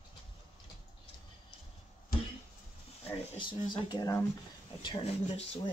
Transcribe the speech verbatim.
Alright, as soon as I get them, I turn them this way.